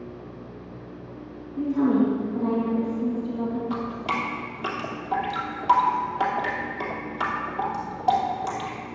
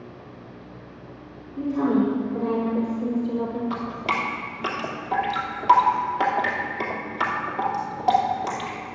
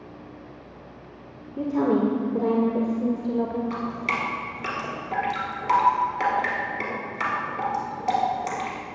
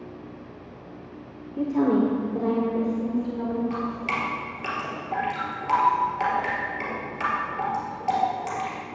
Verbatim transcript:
You tell me, did I make this instant open?